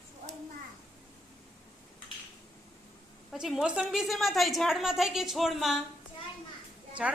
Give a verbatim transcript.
પછી મોસંબી શેમાં થાય? ઝાડમાં થાય કે છોડમાં?